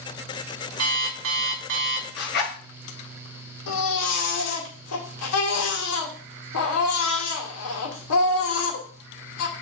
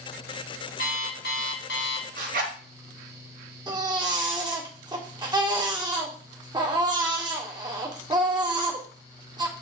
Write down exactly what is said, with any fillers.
(no speech)